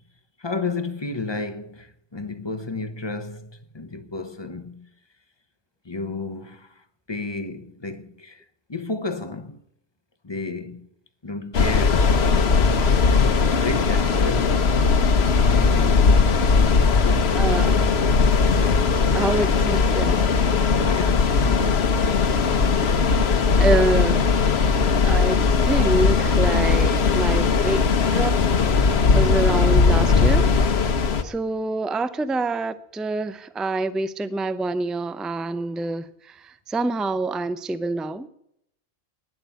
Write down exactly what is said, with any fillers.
How does it feel like when the person you trust, when the person you pay, like you focus on, they don't care, break that uh, how it feels. Uh, I think like my breakup was around last year. So after that, uh, I wasted my one year and uh, somehow I'm stable now.